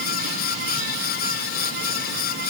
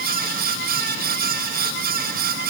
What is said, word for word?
(no speech)